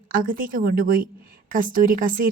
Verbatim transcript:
അകത്തേക്ക് കൊണ്ടുപോയി. കസ്തൂരി കസേര